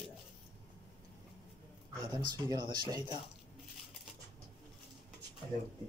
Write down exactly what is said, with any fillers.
Ada ng speaker na tas lahita. Ada bukti.